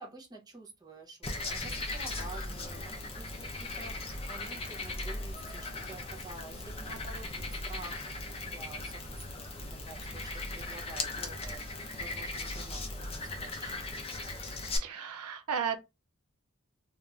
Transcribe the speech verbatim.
обычно чувствуешь вот разочарование, какие-то дополнительные грусти, что тебе оказалось, или наоборот страх, да, сопутствует, да, что предлагает новое, возможно, кино, можно сказать. Э,